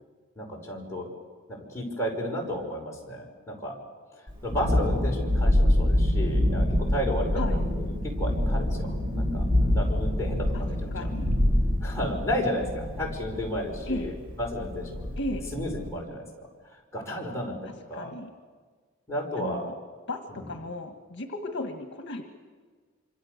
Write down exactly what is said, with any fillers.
なんかちゃんと、なんか気使えてるなとは思いますね。なんか、そのバスの運転手に関してもそうですし、なんか結構態度悪い方はい。も結構いっぱいあるんですよ。なんか、あと運転下手とあ、かめちゃくちゃ。確かに。あの、ないじゃないですか。タクシー運転うまいですええ、し、バスの運転手もええ、スムーズに止まるじゃないですか。ガタンガタンだったりとか。確かに。で、あとはあの、バスとかも時刻通りに来ない